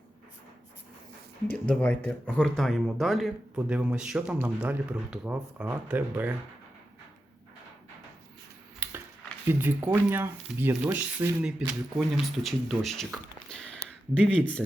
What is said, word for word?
І давайте гортаємо далі, подивимось, що там нам далі приготував А Те Бе. Підвіконня, б'є дощ сильний, під віконням стучить дощик. Дивіться.